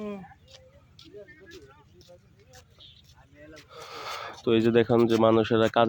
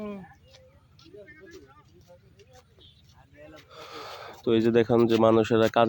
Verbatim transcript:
তো এই যে দেখেন যে মানুষেরা কাজ